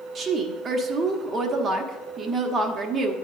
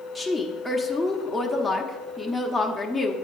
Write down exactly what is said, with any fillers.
She, Ursule, or the lark, he no longer knew.